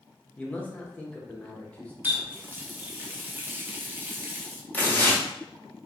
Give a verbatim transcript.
You must not think of the matter too seriously.